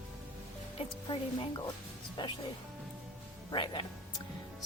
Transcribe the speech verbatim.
It's pretty mangled, especially right there.